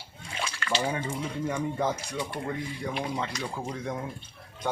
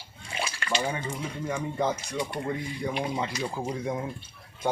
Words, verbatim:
বাগানে ঢুকলে তুমি আমি গাছ লক্ষ্য করি যেমন, মাটি লক্ষ্য করি তেমন,